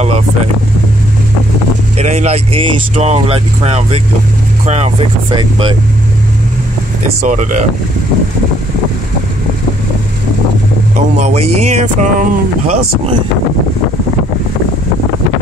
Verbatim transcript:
effect. It ain't like, it ain't strong like the Crown Vic, Crown Vic effect, but it's sort of there. On my way in from hustling.